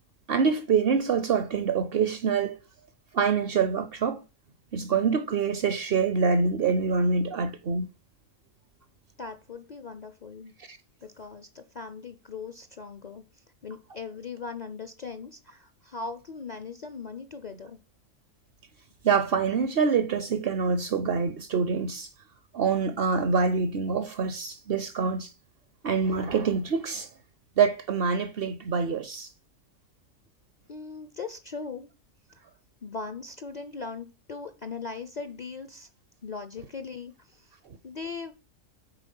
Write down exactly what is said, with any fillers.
And if parents also attend occasional financial workshop, it's going to create a shared learning environment at home. That would be wonderful because the family grows stronger when everyone understands how to manage the money together. Yeah, financial literacy can also guide students on uh, evaluating offers, discounts, and marketing tricks that manipulate buyers. Mm, that's true. One student learned to analyze the deals logically. They